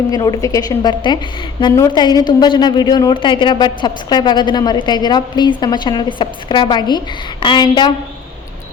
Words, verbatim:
ನಿಮಗೆ ನೋಟಿಫಿಕೇಶನ್ ಬರುತ್ತೆ. ನಾನು ನೋಡ್ತಾ ಇದ್ದೀನಿ ತುಂಬ ಜನ ವಿಡಿಯೋ ನೋಡ್ತಾ ಇದ್ದೀರಾ, ಬಟ್ ಸಬ್ಸ್ಕ್ರೈಬ್ ಆಗೋದನ್ನು ಮರಿತಾ ಇದ್ದೀರಾ. ಪ್ಲೀಸ್ ನಮ್ಮ ಚಾನಲ್ಗೆ ಸಬ್ಸ್ಕ್ರೈಬ್ ಆಗಿ. ಆ್ಯಂಡ್